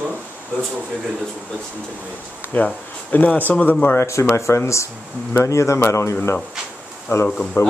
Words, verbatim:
Yeah, and uh, some of them are actually my friends. Many of them I don't even know. Alokum, but